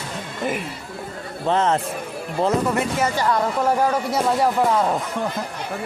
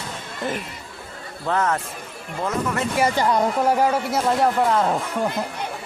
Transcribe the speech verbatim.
Bas, bola pemain kaca arah kalau gak udah punya banyak apa arah.